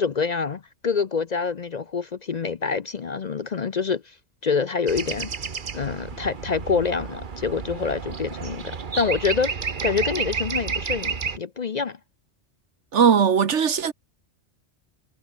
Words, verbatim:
种各样各个国家的那种护肤品、美白品啊什么的，可能就是觉得它有一点，嗯、呃，太太过量了，结果就后来就变成敏感。但我觉得感觉跟你的情况也不是也不一样。哦，我就是现